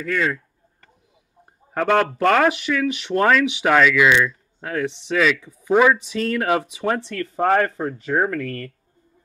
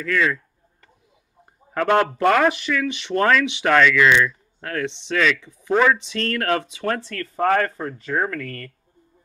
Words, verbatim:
Here. How about Bastian Schweinsteiger? That is sick. fourteen of twenty-five for Germany.